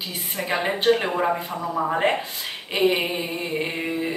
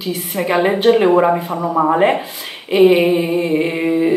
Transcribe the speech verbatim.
che a leggerle ora mi fanno male e